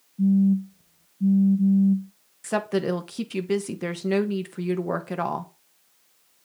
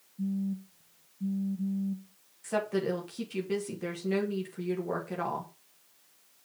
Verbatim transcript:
Except that it'll keep you busy, there's no need for you to work at all.